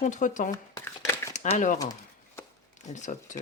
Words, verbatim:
contretemps. Alors, elle saute